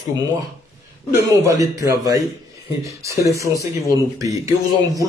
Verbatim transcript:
que moi, demain on va aller travailler, c'est les Français qui vont nous payer. Que vous en voulez.